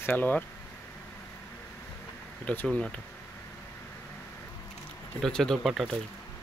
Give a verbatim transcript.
সালোয়ার, এটা হচ্ছে উন্নাটা, এটা হচ্ছে দোপাট্টাটা।